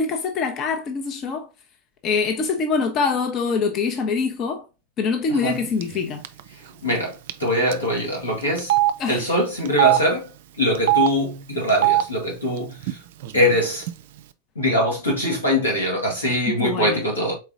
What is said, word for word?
tenés que hacerte la carta, qué sé yo. Eh, entonces tengo anotado todo lo que ella me dijo, pero no tengo Ajá. idea qué significa. Mira, te voy, a, te voy a ayudar. Lo que es, el sol siempre va a ser lo que tú irradias, lo que tú eres, digamos, tu chispa interior. Así, muy bueno. poético todo.